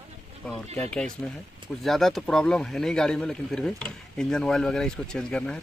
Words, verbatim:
और क्या क्या इसमें है। कुछ ज़्यादा तो प्रॉब्लम है नहीं गाड़ी में, लेकिन फिर भी इंजन ऑयल वगैरह इसको चेंज करना है।